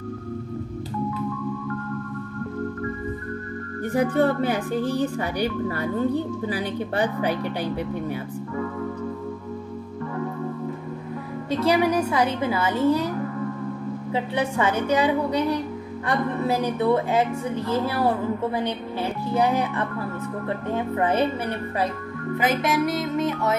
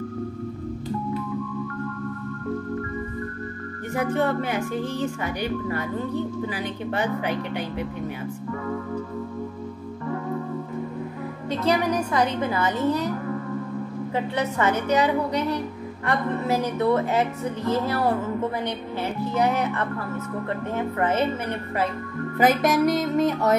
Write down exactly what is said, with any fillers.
जी साथियों, अब मैं ऐसे ही ये सारे बना लूंगी। बनाने के बाद फ्राई के टाइम पे फिर मैं आपसे टिक्कियाँ मैंने सारी बना ली हैं। कटलेट सारे तैयार हो गए हैं। अब मैंने दो एग्स लिए हैं और उनको मैंने फेंट लिया है। अब हम इसको करते हैं फ्राई। मैंने फ्राई फ्राई पैन में ऑयल